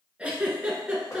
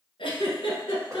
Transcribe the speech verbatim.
(no speech)